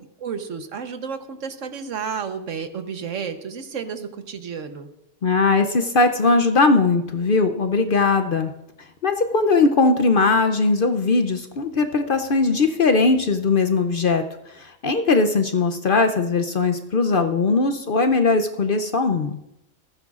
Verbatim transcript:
Cursos ajudam a contextualizar obe- objetos e cenas do cotidiano. Ah, esses sites vão ajudar muito, viu? Obrigada. Mas e quando eu encontro imagens ou vídeos com interpretações diferentes do mesmo objeto? É interessante mostrar essas versões para os alunos ou é melhor escolher só uma?